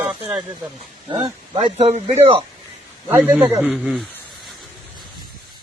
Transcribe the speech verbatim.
হ্যাঁ ভাই ছবি ভিডিও লাইভ দেখেন